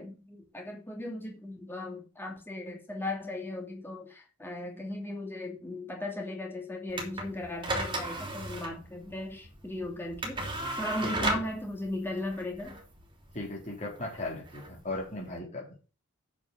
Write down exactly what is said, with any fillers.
अगर कोई भी मुझे आपसे सलाह चाहिए होगी तो अ, कहीं भी मुझे पता चलेगा, जैसा भी एडमिशन कराते हैं तो हम बात करते हैं फ्री होकर के। थोड़ा मुझे काम है तो मुझे निकलना पड़ेगा। ठीक है, ठीक है, अपना ख्याल रखिएगा और अपने भाई का भी।